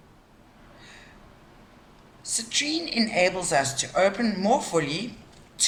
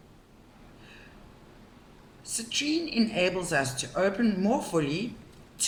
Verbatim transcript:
Citrine enables us to open more fully